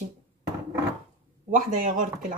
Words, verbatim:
واحده يا غارت العب.